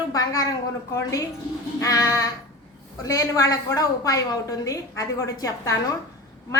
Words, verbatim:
బంగారం కొనుక్కోండి, లేని వాళ్ళకు కూడా ఉపాయం అవుతుంది, అది కూడా చెప్తాను.